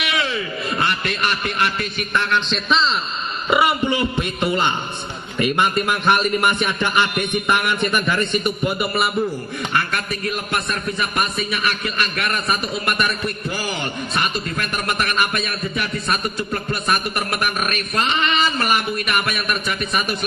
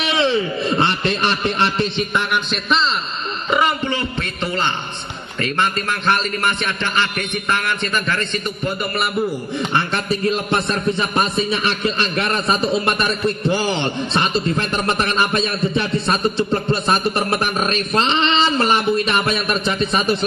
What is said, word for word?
Ati-ati-ati si tangan setan rompuluh pitulas. Timang-timang kali ini masih ada ade si tangan setan dari situ Bondo melambung. Angkat tinggi lepas servisnya passingnya Akil Anggara. Satu umpan tarik quick ball. Satu defense termetakan apa yang terjadi. Satu cuplek bola. Satu termetan Rifan melambung. Ini apa yang terjadi. Satu